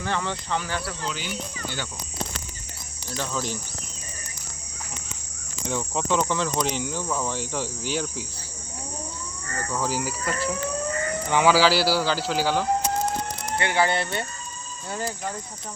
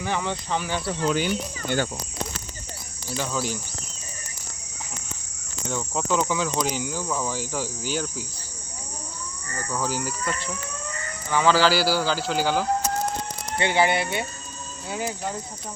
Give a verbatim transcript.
আমার সামনে আছে হরিণ, এই দেখো এটা হরিণ, এই দেখো কত রকমের হরিণ বাবা, এটা রিয়ার পিস। দেখো হরিণ দেখতে পাচ্ছ। আর আমার গাড়ি দেখো গাড়ি চলে গেল, ফের গাড়ি আসবে, গাড়ির সাথে